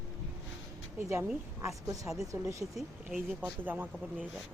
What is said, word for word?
এই যে আমি আজকে ছাদে চলে এসেছি, এই যে কত জামা কাপড় নিয়ে যাবো।